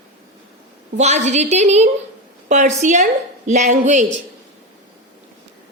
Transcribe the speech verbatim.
was written in Persian language.